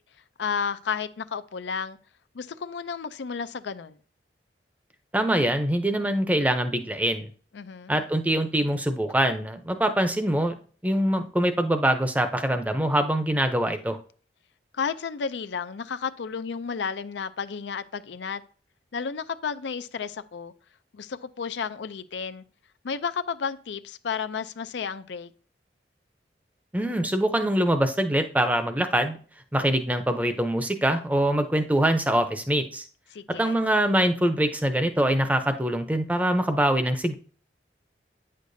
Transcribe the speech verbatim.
Ah, kahit nakaupo lang. Gusto ko munang magsimula sa gano'n. Tama yan, hindi naman kailangan biglain. Mhm. At unti-unti mong subukan. Mapapansin mo yung ma- kung may pagbabago sa pakiramdam mo habang ginagawa ito. Kahit sandali lang, nakakatulong yung malalim na paghinga at pag-inat. Lalo na kapag nai-stress ako, gusto ko po siyang ulitin. May baka pa bang tips para mas masaya ang break? Hmm, subukan mong lumabas saglit para maglakad, makinig ng paboritong musika o magkwentuhan sa office mates. At ang Sige. mga mindful breaks na ganito ay nakakatulong din para makabawi ng sig